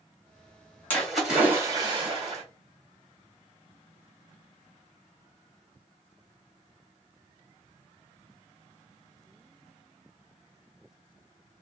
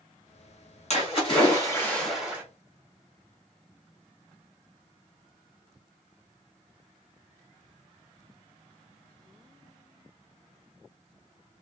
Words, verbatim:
(no speech)